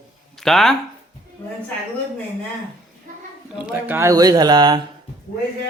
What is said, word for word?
का चालवत नाही ना काय वय झाला वय